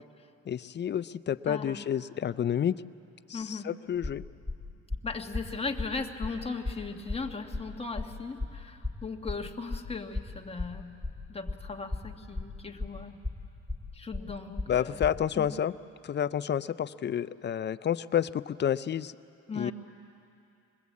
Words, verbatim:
Et si aussi tu as pas de Ah. chaise ergonomique, Mmh ça mh. peut jouer. Bah, je disais, c'est vrai que je reste longtemps vu que je suis étudiante, je reste longtemps assise, donc heu, je pense que oui, ça doit doit peut-être avoir ça qui qui joue, heu, qui joue dedans donc heu, Bah, faut faire attention à mmh. ça. Faut faire attention à ça parce que, heu, quand tu passes beaucoup de temps assise, i Ouais.